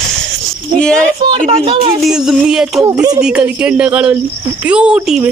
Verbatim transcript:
ये निकलती है कल के अंडा काला वाली ब्यूटी में।